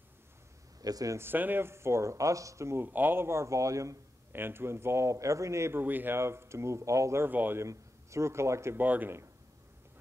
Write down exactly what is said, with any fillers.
It's an incentive for us to move all of our volume and to involve every neighbor we have to move all their volume through collective bargaining.